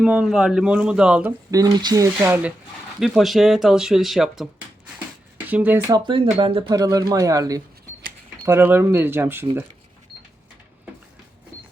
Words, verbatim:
Limon var. Limonumu da aldım. Benim için yeterli. Bir poşet alışveriş yaptım. Şimdi hesaplayın da ben de paralarımı ayarlayayım. Paralarımı vereceğim şimdi.